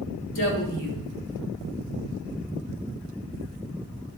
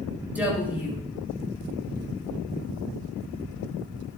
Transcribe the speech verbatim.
W